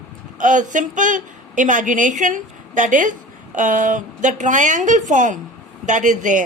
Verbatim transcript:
a simple imagination, that is uh, the triangle form that is there.